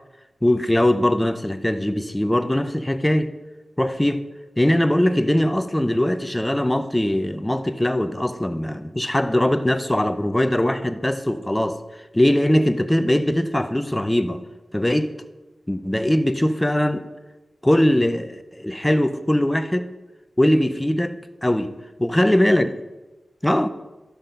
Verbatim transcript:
جوجل كلاود برضو نفس الحكايه، الجي بي سي برضو نفس الحكايه. روح فيه، لان انا بقول لك الدنيا اصلا دلوقتي شغاله مالتي مالتي كلاود اصلا، ما مفيش حد رابط نفسه على بروفايدر واحد بس وخلاص. ليه؟ لانك انت بت- بقيت بتدفع فلوس رهيبه، فبقيت بقيت بتشوف فعلا كل الحلو في كل واحد واللي بيفيدك قوي. وخلي بالك، اه